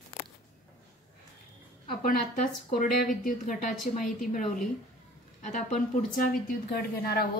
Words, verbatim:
आपण आताच कोरड्या विद्युत घटाची माहिती मिळवली. आता आपण पुढचा विद्युत घट घेणार आहोत.